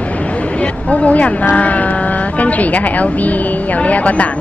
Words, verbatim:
好好人啊！跟住而家喺 L V 有呢一個蛋